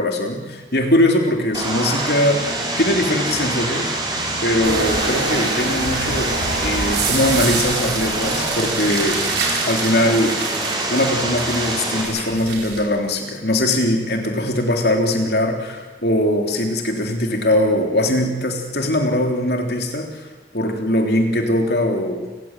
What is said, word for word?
razón. Y es curioso porque su música tiene diferentes enfoques, pero creo que depende mucho de cómo analizas las letras, porque al final una persona tiene distintas formas de entender la música. No sé si en tu caso te pasa algo similar o sientes que te has identificado o así te has, te has enamorado de un artista por lo bien que toca o